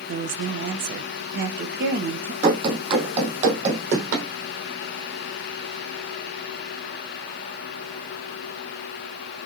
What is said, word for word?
There was no answer. After peering,